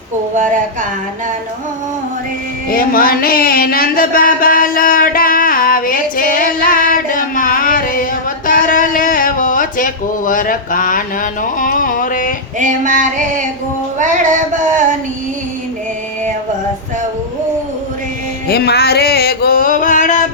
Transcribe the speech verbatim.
કુંવર કાનનો રે એ મને નંદ બાબા લડાવે છે લાડ મારે અવતાર લેવો છે કુંવર કાનનો રે એ મારે ગોવળ બનીને વસવું રે એ મારે ગોવળ